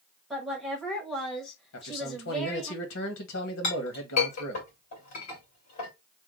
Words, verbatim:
But whatever it was, After she some was twenty very minutes, he returned to tell me the motor had gone through.